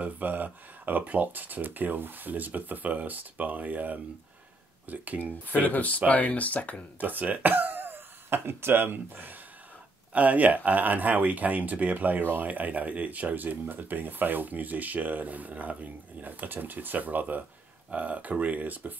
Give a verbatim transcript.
of, uh, of a plot to kill Elizabeth the First by, um, was it King Philip, Philip of Spain? Spain the Second. That's it. and um, uh, yeah, and how he came to be a playwright. You know, it shows him as being a failed musician and, and having, you know, attempted several other uh, careers bef